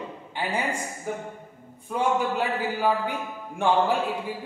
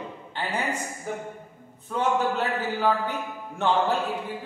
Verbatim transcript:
and hence the flow of the blood will not be normal, it will be